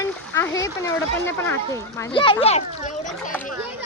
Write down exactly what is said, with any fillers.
आहे पण एवढं पण नाही पण आहे माझ्या.